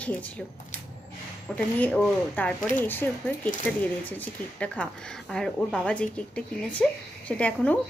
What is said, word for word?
খেয়েছিল, ওটা নিয়ে ও তারপরে এসে ওকে কেকটা দিয়ে দিয়েছে যে কেকটা খা। আর ওর বাবা যে কেকটা কিনেছে সেটা এখনও